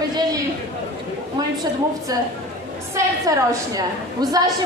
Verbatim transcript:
Powiedzieli moi przedmówcy, serce rośnie, łza się